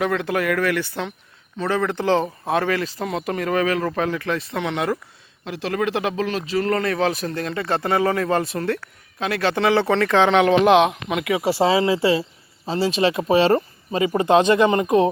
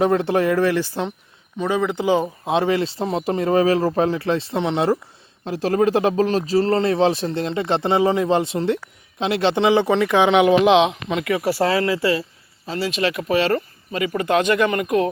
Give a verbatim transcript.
రెండో విడతలో ఏడు వేలు ఇస్తాం, మూడో విడతలో ఆరు వేలు ఇస్తాం, మొత్తం ఇరవై వేల రూపాయలను ఇట్లా ఇస్తామన్నారు. మరి తొలి విడత డబ్బులను జూన్లోనే ఇవ్వాల్సి ఉంది, అంటే గత నెలలోనే ఇవ్వాల్సి ఉంది. కానీ గత నెలలో కొన్ని కారణాల వల్ల మనకి యొక్క సహాయాన్ని అయితే అందించలేకపోయారు. మరి ఇప్పుడు తాజాగా మనకు